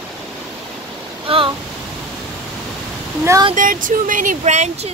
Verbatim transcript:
Oh. No, there are too many branches.